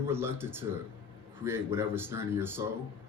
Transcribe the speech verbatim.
reluctant to create whatever's stirring in your soul,